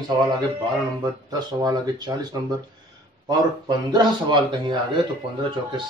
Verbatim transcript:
सवाल आगे बारह नंबर, दस सवाल आगे चालीस नंबर और पंद्रह सवाल कहीं आ गए तो पंद्रह चौके